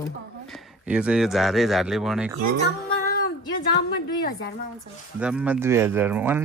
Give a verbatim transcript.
यो चाहिँ यो झारे झारले बनेको यो जम्मा दुई हजार मा आउँछ जम्मा दुई हजार मा